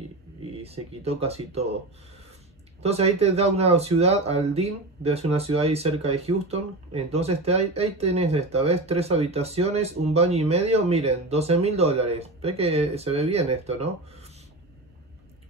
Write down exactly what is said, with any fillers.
y se quitó casi todo. Entonces ahí te da una ciudad, Aldin, es una ciudad ahí cerca de Houston. Entonces te, ahí, ahí tenés esta vez tres habitaciones, un baño y medio. Miren, doce mil dólares. Ve que se ve bien esto, ¿no?